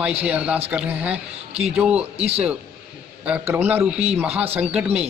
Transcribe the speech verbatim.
माई से अरदास कर रहे हैं कि जो इस कोरोना रूपी महासंकट में